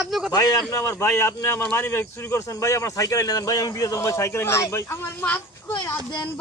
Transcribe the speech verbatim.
ভাই আপনি আমার ভাই আপনি আমার মানি ব্যাগ চুরি করছেন ভাই আমার সাইকেল এনে দেন ভাই আমি দিয়ে যাব ভাই সাইকেল এনে দেন ভাই আমার মাফ করে দেন।